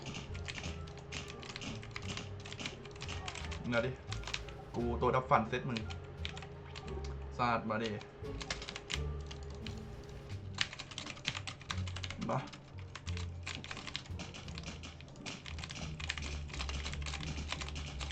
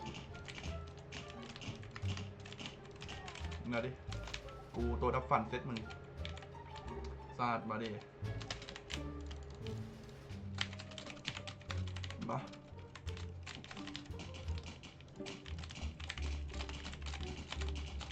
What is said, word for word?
มาดิกูตัวดับฟันเซตมึงสาดมาดิมา